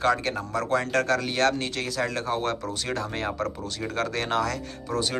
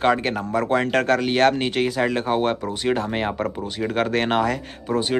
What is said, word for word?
Card के number को enter कर लिया। अब नीचे की साइड लिखा हुआ है प्रोसीड, हमें यहाँ पर प्रोसीड कर देना है। प्रोसीड